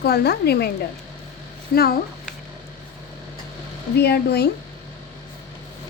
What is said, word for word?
call the remainder. Now we are doing